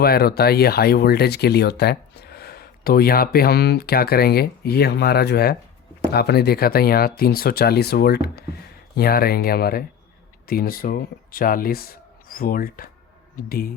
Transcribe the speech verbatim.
Wire होता है ये हाई वोल्टेज के लिए होता है। तो यहाँ पे हम क्या करेंगे, ये हमारा जो है आपने देखा था यहाँ तीन सौ चालीस वोल्ट यहाँ रहेंगे हमारे तीन सौ चालीस वोल्ट डी